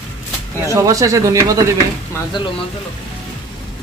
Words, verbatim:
সবার শেষে ধনিয়া পাতা দিবে। মাছ দিলো মাছ দিলো।